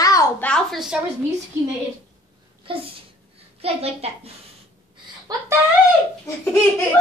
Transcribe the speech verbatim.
Bow, bow for the Star Wars music he made. Because I like that. What the heck?